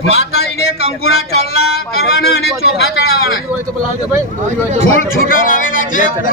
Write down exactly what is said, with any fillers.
માતાજીને કંકુના ચોલ્લા કરવાના અને ચોખા ચડાવવાના. ફૂલ છૂટા લાવેલા છે.